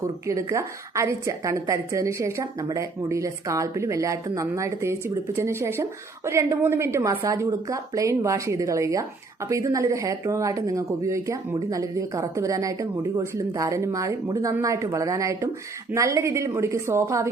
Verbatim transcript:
കുറുക്കിയെടുക്കുക. അരിച്ച തണുത്തരിച്ചതിന് ശേഷം നമ്മുടെ മുടിയിലെ സ്കാൽപ്പിലും എല്ലായിടത്തും നന്നായിട്ട് തേച്ച് പിടിപ്പിച്ചതിന് ശേഷം ഒരു രണ്ട് മൂന്ന് മിനിറ്റ് മസാജ് കൊടുക്കുക. പ്ലെയിൻ വാഷ് ചെയ്ത് കളയുക. അപ്പോൾ ഇത് നല്ലൊരു ഹെയർ ടോണറായിട്ട് നിങ്ങൾക്ക് ഉപയോഗിക്കാം. മുടി നല്ല രീതിയിൽ കറുത്ത് വരാനായിട്ടും മുടി കൊഴിച്ചിലും താരനും മാറി മുടി നന്നായിട്ട് വളരാനായിട്ടും നല്ല രീതിയിൽ മുടിക്ക് സ്വാഭാവിക